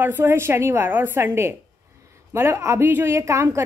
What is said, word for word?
परसों है शनिवार और संडे, मतलब अभी जो ये काम कर